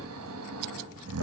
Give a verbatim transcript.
(no speech)